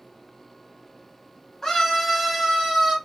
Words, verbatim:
(no speech)